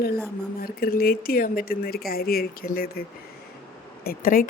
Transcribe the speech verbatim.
ഉള്ള അമ്മമാർക്ക് റിലേറ്റ് ചെയ്യാൻ പറ്റുന്ന ഒരു കാര്യമായിരിക്കുമല്ലേ ഇത്. എത്രയൊക്കെ